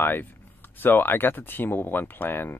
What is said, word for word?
So I got the T-Mobile One plan